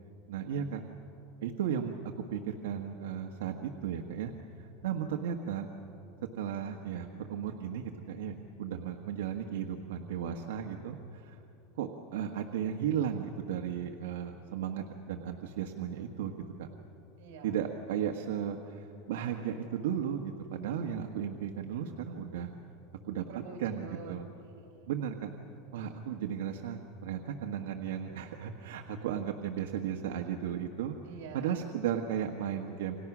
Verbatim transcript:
Nah iya Kak, itu yang aku pikirkan, eee, saat itu ya Kak ya. Namun ternyata setelah ya berumur gini gitu Kak ya, udah me menjalani kehidupan dewasa gitu, kok, eee, ada yang hilang gitu dari, eee, semangat dan antusiasmenya itu gitu Kak. Iya. Tidak kayak sebahagia itu dulu gitu, padahal yang aku impikan dulu sekarang udah aku dapatkan gitu. Terwujud, mhm. Bener Kak, wah aku jadi ngerasa ternyata kenangan yang aku anggapnya biasa-biasa aja dulu itu, Iya. padahal sekedar kayak main game